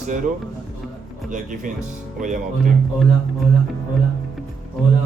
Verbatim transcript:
zero i aquí fins ho veiem òptim. Hola, hola, hola, hola.